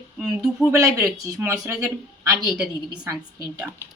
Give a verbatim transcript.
দুপুরবেলায় বেরোচ্ছিস ময়শ্চারাইজার আগে এটা দিয়ে দিবি সানস্ক্রিনটা।